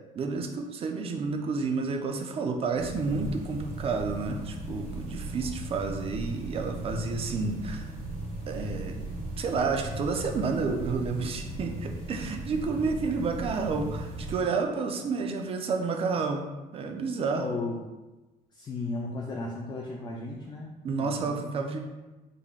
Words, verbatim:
Beleza que eu não sei mexer muito na cozinha, mas é igual você falou, parece muito complicado, né? Tipo, muito difícil de fazer e ela fazia assim, é, sei lá, acho que toda semana eu, eu lembro de, de comer aquele macarrão. Acho que eu olhava pelo sumir já pensava no macarrão. É bizarro. Sim, é uma consideração que ela tinha com a gente, né? Nossa, ela tratava de